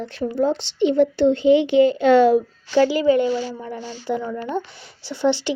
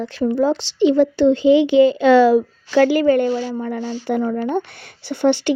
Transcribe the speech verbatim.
Lakshmi blogs ಇವತ್ತು ಹೇಗೆ ಕಡಲೆಬೇಳೆ ವಡೆ ಮಾಡೋಣ ಅಂತ ನೋಡೋಣ. ಸೊ ಫಸ್ಟಿಗೆ